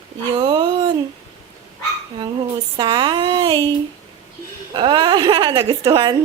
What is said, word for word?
Yun. Ang husay. Ah, nagustuhan.